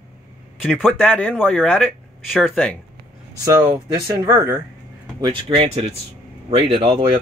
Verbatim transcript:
Can you put that in while you're at it? Sure thing. So this inverter, which granted it's rated all the way up